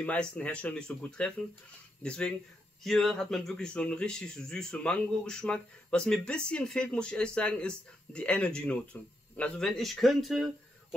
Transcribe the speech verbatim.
die meisten Hersteller nicht so gut treffen. Deswegen, hier hat man wirklich so einen richtig süßen Mango-Geschmack. Was mir ein bisschen fehlt, muss ich ehrlich sagen, ist die Energy-Note. Also wenn ich könnte